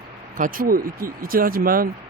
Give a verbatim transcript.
갖추고 있기, 있긴 하지만